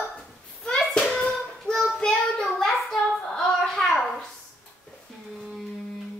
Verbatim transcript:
First we'll, we'll build the rest of our house. Mm,